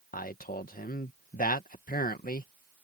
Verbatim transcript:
I told him that, apparently,